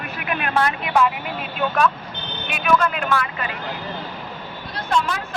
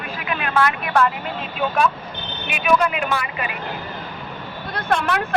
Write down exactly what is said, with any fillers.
भविष्य के निर्माण के बारे में नीतियों का नीतियों का निर्माण करेंगे। तो जो समन